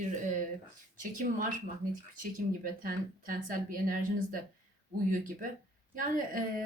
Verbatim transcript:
bir e, çekim var. Manyetik bir çekim gibi, ten, tensel bir enerjiniz de uyuyor gibi. Yani e,